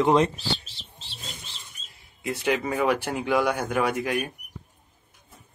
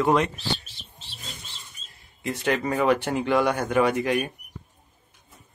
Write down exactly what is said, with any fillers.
देखो भाई इस टाइप में का बच्चा निकला वाला हैदराबादी का ये